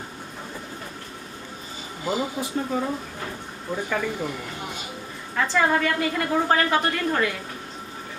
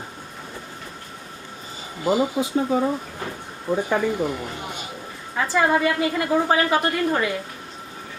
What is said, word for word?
বলো প্রশ্ন করো, ওটা কাটিং করব। আচ্ছা ভাবি, আপনি এখানে গরু পালেন কতদিন ধরে?